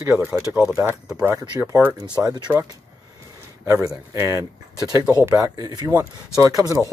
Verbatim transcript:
together. I took all the back, the bracketry apart inside the truck, everything. And to take the whole back, if you want, so it comes in a whole